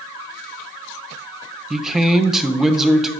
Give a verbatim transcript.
He came to Windsor to